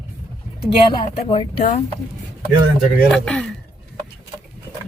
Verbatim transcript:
गेला आता गोठ्ठ गेला त्यांच्याकडे गेला